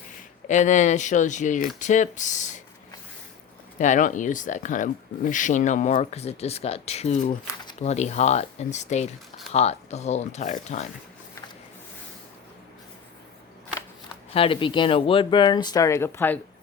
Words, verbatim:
And then it shows you your tips. Yeah, I don't use that kind of machine no more because it just got too bloody hot and stayed hot the whole entire time. How to begin a wood burn, starting a pipe,